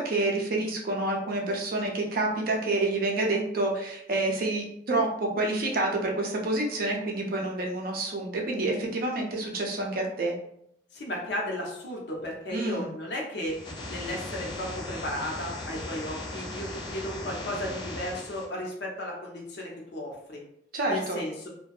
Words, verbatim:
che riferiscono alcune persone che capita che gli venga detto, ehm: "Sei troppo qualificato per questa posizione", e quindi poi non vengono assunte. Quindi effettivamente è successo anche a te. Sì, ma che ha dell'assurdo, perché io Mh. non è che nell'essere troppo preparata ai tuoi occhi, io ti chiedo un qualcosa di diverso rispetto alla condizione che tu offri. Nel Certo. senso